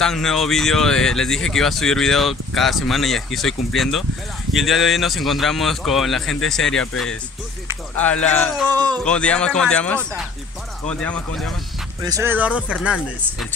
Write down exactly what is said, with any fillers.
está un nuevo vídeo. Eh, les dije que iba a subir video cada semana y aquí estoy cumpliendo. Y el día de hoy nos encontramos con la gente seria, pues. A la... ¿Cómo te llamas? ¿Cómo te llamas? ¿Cómo te llamas? ¿Cómo te llamas? Yo soy Eduardo Fernández. El